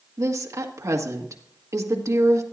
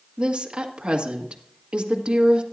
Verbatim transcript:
This, at present, is the dearest